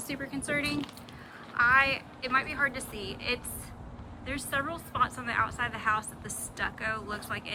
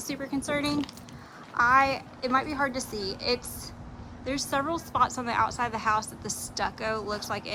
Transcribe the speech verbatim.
super concerning. I, it might be hard to see. It's, there's several spots on the outside of the house that the stucco looks like it